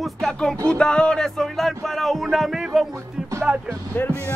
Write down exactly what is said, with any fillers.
Busca computadores online para un amigo multiplayer. Termina